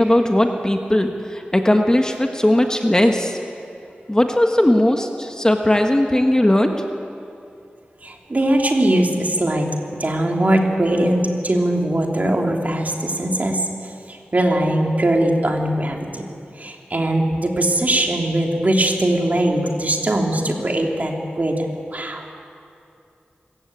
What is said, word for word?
about what people accomplish with so much less. What was the most surprising thing you learned? They actually used a slight downward gradient to move water over vast distances, relying purely on gravity, and the precision with which they laid the stones to create that gradient. Wow!